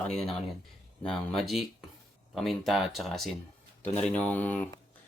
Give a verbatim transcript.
kanina ng ano yan, ng magic, paminta at saka asin. Ito na rin yung